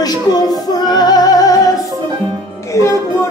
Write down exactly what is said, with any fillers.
Mas confesso que agora